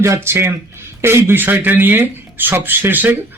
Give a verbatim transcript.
যাচ্ছেন, এই বিষয়টা নিয়ে সব শেষে